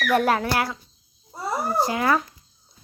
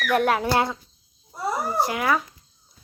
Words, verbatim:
ഇതെല്ലാം ഞാൻ